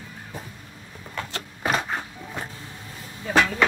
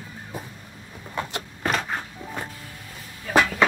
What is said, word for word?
Giờ